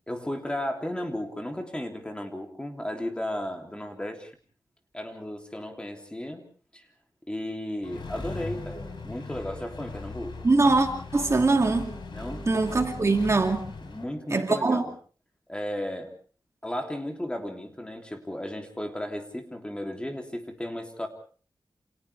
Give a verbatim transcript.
Eu fui para Pernambuco. Eu nunca tinha ido em Pernambuco. Ali da, do Nordeste era um dos que eu não conhecia. E adorei, velho. Muito legal. Você já foi em Pernambuco? Nossa, não. Não? Nunca fui, não. Muito, É muito bom? legal. É, lá tem muito lugar bonito, né? Tipo, a gente foi para Recife no primeiro dia. Recife tem uma história.